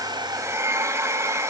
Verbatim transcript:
(no speech)